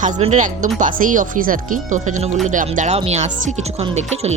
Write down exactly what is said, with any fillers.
হাজব্যান্ডের একদম পাশেই অফিস আর কি, তো সেই জন্য বললো দাঁড়াও আমি আসছি, কিছুক্ষণ দেখে চলে